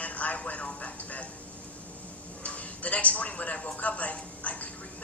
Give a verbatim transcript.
and I went on back to bed. The next morning when I woke up, I, I could remember